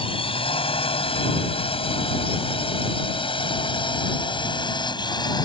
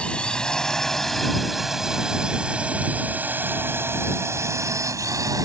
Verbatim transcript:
(no speech)